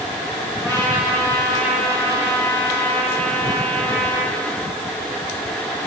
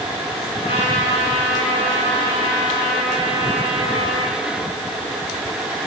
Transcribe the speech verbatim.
(no speech)